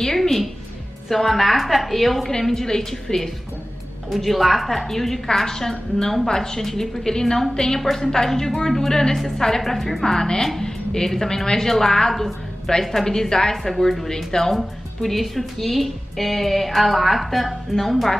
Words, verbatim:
firme são a nata e o creme de leite fresco. O de lata e o de caixa não bate chantilly porque ele não tem a porcentagem de gordura necessária para firmar, né? Ele também não é gelado para estabilizar essa gordura, então por isso que é, a lata não bate